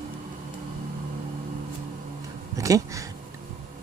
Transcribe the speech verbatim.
Okay,